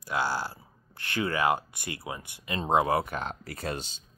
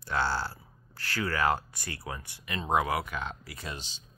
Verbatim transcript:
uh, shootout sequence in RoboCop, because